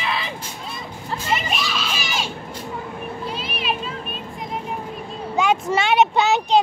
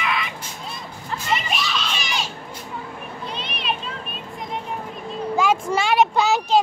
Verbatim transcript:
That's not a pumpkin.